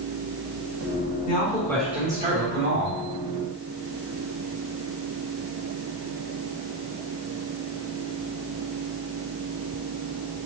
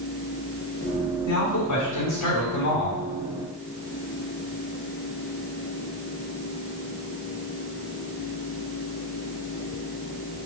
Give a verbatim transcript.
Now the questions start with them all.